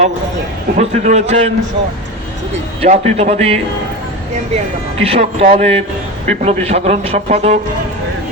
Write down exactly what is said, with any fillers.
উপস্থিত রয়েছেন জাতীয়তাবাদী কৃষক দলের বিপ্লবী সাধারণ সম্পাদক